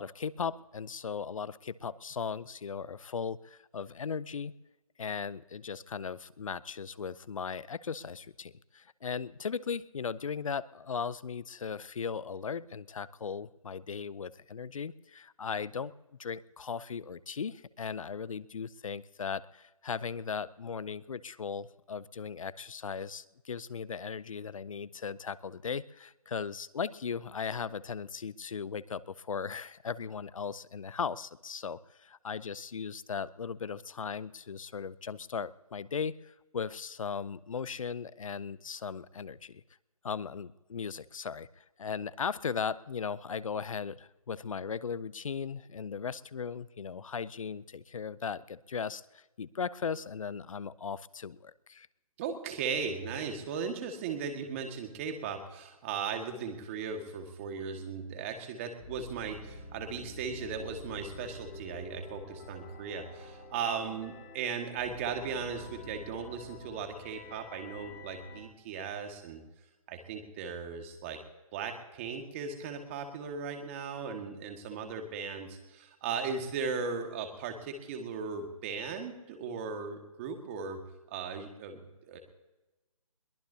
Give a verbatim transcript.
of K-pop, and so a lot of K-pop songs, you know, are full of energy, and it just kind of matches with my exercise routine. And typically, you know, doing that allows me to feel alert and tackle my day with energy. I don't drink coffee or tea, and I really do think that having that morning ritual of doing exercise gives me the energy that I need to tackle the day. Because, like you, I have a tendency to wake up before everyone else in the house. And so I just use that little bit of time to sort of jumpstart my day with some motion and some energy, um, um, music, sorry. And after that, you know, I go ahead with my regular routine in the restroom, you know, hygiene, take care of that, get dressed, eat breakfast, and then I'm off to work. Okay, nice. Well, interesting that you mentioned K-pop. Uh, I lived in Korea for four years, and actually, that was my out of East Asia. That was my specialty. I, I focused on Korea, um, and I got to be honest with you. I don't listen to a lot of K-pop. I know like B T S, and I think there's like Blackpink is kind of popular right now, and and some other bands. Uh, is there a particular band or group or uh, uh,